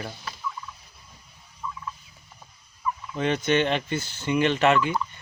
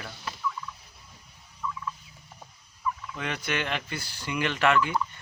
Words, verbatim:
ওই হচ্ছে এক পিস সিঙ্গেল টার্কি,